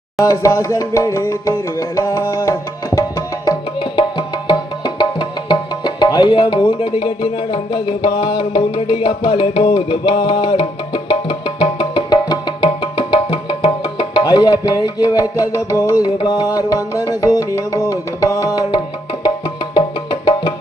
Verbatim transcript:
சாசல் வேலை திருவேலா ஐயா மூன்றடி கட்டி நடந்தது பார் மூன்றடி கப்பலே போகுது பார் ஐயா பேக்கி வைத்தது போகுது பார் வந்தன சூனியம் போகுது பார்